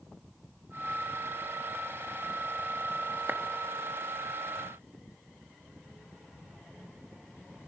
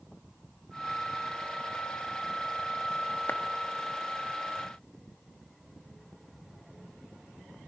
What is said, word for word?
(no speech)